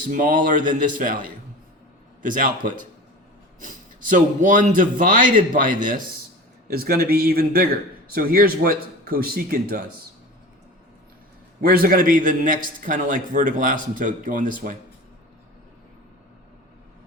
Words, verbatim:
smaller than this value, this output. So one divided by this is going to be even bigger. So here's what cosecant does. Where's it going to be the next kind of like vertical asymptote going this way?